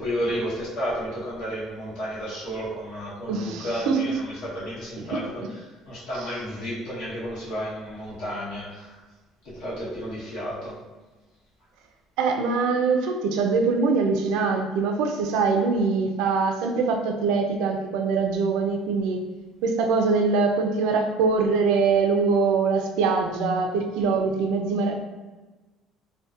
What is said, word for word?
Io arrivo quest'estate, mi tocca andare in montagna da solo con, con Luca, così non mi sta per niente simpatico, non sta mai zitto neanche quando si va in montagna, che tra l'altro è pieno di fiato. Eh, ma infatti c'ha dei polmoni allucinanti, ma forse sai, lui fa- ha sempre fatto atletica anche quando era giovane, quindi questa cosa del continuare a correre lungo la spiaggia per chilometri, mezzi mara-